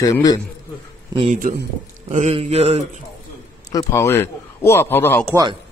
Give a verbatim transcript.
前面，你这，哎呀，会跑诶，哇，跑得好快。